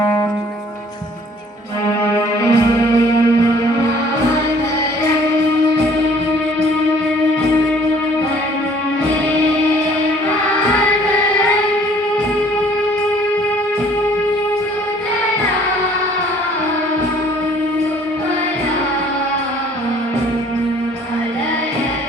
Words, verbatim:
(no speech)